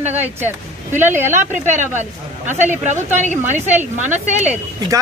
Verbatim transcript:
ఇచ్చారు. పిల్లలు ఎలా ప్రిపేర్ అవ్వాలి? అసలు ఈ ప్రభుత్వానికి మనసే మనసే లేదు.